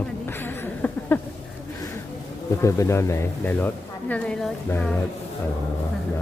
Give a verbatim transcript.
ก็คือไปนอนไหนในรถนอนในรถในรถ